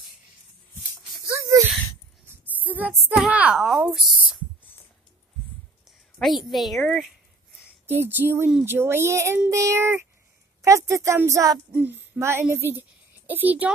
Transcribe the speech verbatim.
So that's the house. Right there. Did you enjoy it in there? Press the thumbs up button if you if you don't.